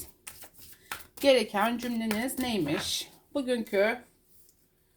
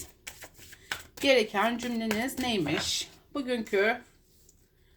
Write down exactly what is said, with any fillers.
gereken cümleniz neymiş? Bugünkü